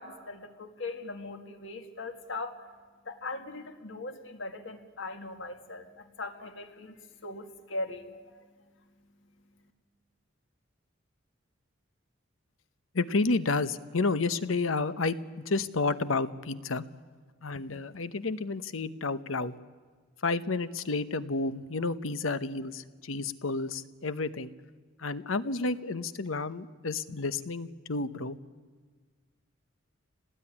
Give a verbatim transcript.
then the cooking, the motivational stuff, the algorithm knows me better than I know myself, and sometimes I feel so scary. It really does. You know, yesterday uh, I just thought about pizza and uh, I didn't even say it out loud. Five minutes later, boom, you know, pizza reels, cheese pulls, everything. And I was like, Instagram is listening too, bro.